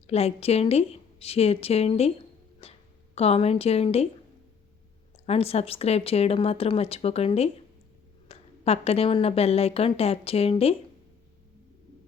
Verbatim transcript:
Like చేయండి, share చేయండి, comment చేయండి అండ్ సబ్స్క్రైబ్ చేయడం మాత్రం మర్చిపోకండి. పక్కనే ఉన్న బెల్ ఐకాన్ ట్యాప్ చేయండి.